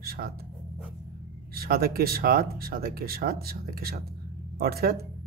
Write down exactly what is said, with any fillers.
সাত, সাত একে সাত, সাত একে সাত, সাত একে সাত, অর্থাৎ